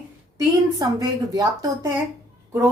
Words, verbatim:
तीन संवेग व्याप्त होते हैं,